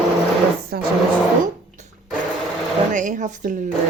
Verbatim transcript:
بس عشان الصوت، وانا ايه هفصل